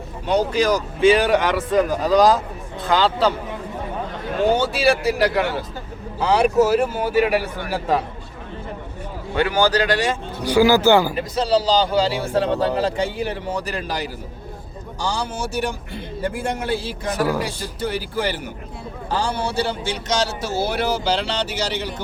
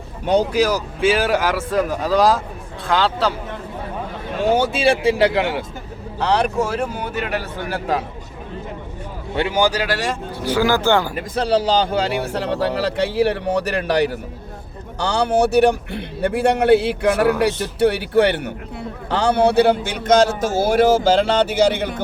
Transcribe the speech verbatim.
മൗഖിയോ beer അർസ് എന്ന് അഥവാ ഖാത്തം, മോതിരത്തിന്റെ കണക്ക്. ആർക്കും ഒരു മോതിരിടൽ സുന്നത്താണ്, ഒരു മോതിരിടല് സുന്നത്താണ്. നബി സല്ലല്ലാഹു അലൈഹി വസല്ലം തങ്ങളുടെ കയ്യിൽ ഒരു മോതിരം ഉണ്ടായിരുന്നു. ആ മോതിരം നബി തങ്ങൾ ഈ കിണറിന്റെ ചുറ്റും ഇരിക്കുമായിരുന്നു. ആ മോതിരം പിൽക്കാലത്ത് ഓരോ ഭരണാധികാരികൾക്ക്